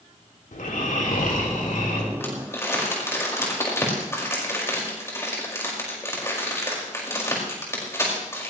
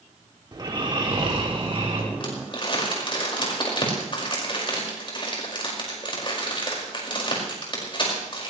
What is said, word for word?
(no speech)